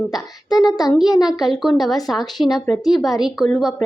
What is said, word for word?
ಅಂತ. ತನ್ನ ತಂಗಿಯನ್ನ ಕಳ್ಕೊಂಡವ ಸಾಕ್ಷಿನ ಪ್ರತಿ ಬಾರಿ ಕೊಲ್ಲುವ